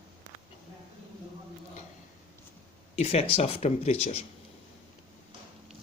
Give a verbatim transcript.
Effects of temperature.